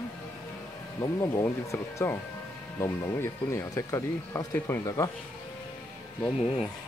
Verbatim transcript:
너무너무 먹음직스럽죠? 너무너무 예쁘네요. 색깔이 파스텔 톤에다가 너무